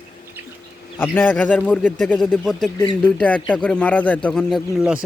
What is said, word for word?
আপনি এক হাজার মুরগির থেকে যদি প্রত্যেক দিন দুইটা একটা করে মারা যায় তখন আপনি লসে